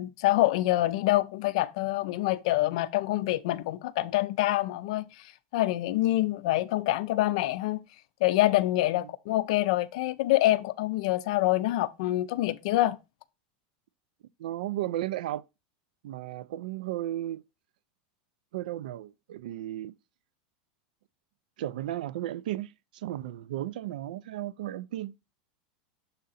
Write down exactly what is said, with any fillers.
Xã hội giờ đi đâu cũng phải gặp thôi, hông những ngoài chợ mà trong công việc mình cũng có cạnh tranh cao mà ông ơi, đó là điều hiển nhiên, phải thông cảm cho ba mẹ ha. Giờ gia đình vậy là cũng ô kê rồi, thế cái đứa em của ông giờ sao rồi, nó học, ừm, tốt nghiệp chưa? Nó vừa mới lên đại học, mà cũng hơi hơi đau đầu, tại vì kiểu, mình đang làm công nghệ thông tin ấy, xong rồi mình hướng cho nó theo công nghệ thông tin.